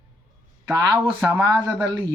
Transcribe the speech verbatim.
ತಾವು ಸಮಾಜದಲ್ಲಿ